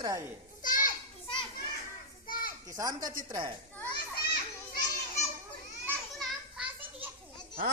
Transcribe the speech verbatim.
है ये किसान का चित्र है।